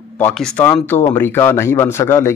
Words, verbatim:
पाकिस्तान तो अमेरिका नहीं बन सका, लेकिन